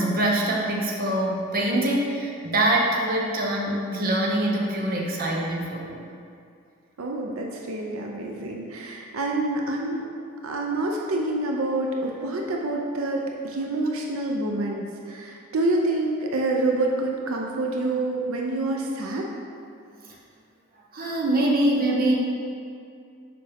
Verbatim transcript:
brushed up things for painting, that would turn learning into pure excitement for me. Oh, that's really amazing. And I'm, I'm also thinking about what about the emotional moments? Do you think a robot could comfort you when you are sad? Ah, maybe, maybe